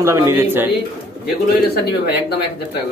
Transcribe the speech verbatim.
দামে নিতে চাই যেগুলো এটা স্যার নিবে ভাই একদম এক হাজার টাকা।